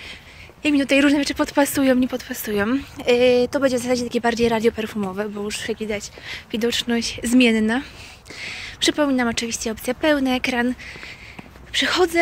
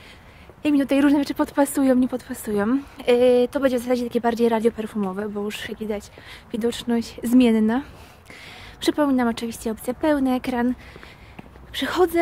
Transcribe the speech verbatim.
Jak mi tutaj różne rzeczy podpasują, nie podpasują. Yy, to będzie w zasadzie takie bardziej radioperfumowe, bo już jak widać widoczność zmienna. Przypominam oczywiście opcja pełny ekran. Przychodzę